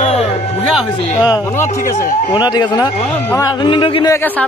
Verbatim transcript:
বঢ়িয়া হৈছে মনত ঠিক আছে মনত ঠিক আছে না আমাৰ আধুনিকটো কিন্তু একে